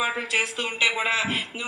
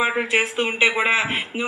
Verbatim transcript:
ఏర్పాట్లు చేస్తూ ఉంటే కూడా